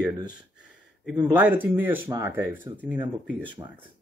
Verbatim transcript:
Dus ik ben blij dat hij meer smaak heeft, dat hij niet naar papier smaakt.